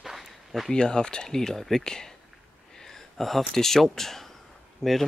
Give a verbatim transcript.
at vi har haft lige et øjeblik, har haft det sjovt med dem.